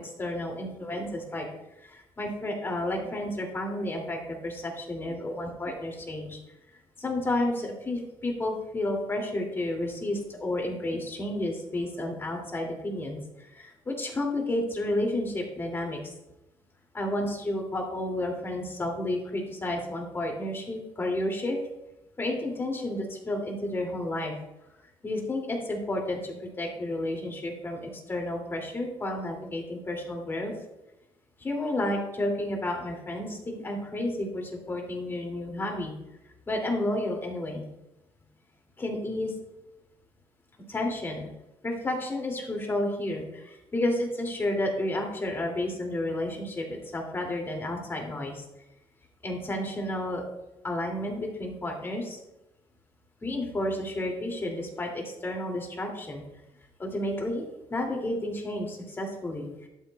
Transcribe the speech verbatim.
external influences like my friend, uh, like friends or family affect the perception of one partner's change. Sometimes pe- people feel pressure to resist or embrace changes based on outside opinions, which complicates relationship dynamics. I once knew a couple where friends subtly criticized one partnership career shift, creating tension that spilled into their home life. Do you think it's important to protect the relationship from external pressure while navigating personal growth? Humor like joking about my friends think I'm crazy for supporting your new hobby, but I'm loyal anyway. Can ease tension. Reflection is crucial here because it's ensured that reactions are based on the relationship itself rather than outside noise. Intentional alignment between partners reinforce a shared vision despite external distraction. Ultimately, navigating change successfully